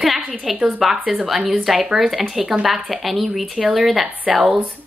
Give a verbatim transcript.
can actually take those boxes of unused diapers and take them back to any retailer that sells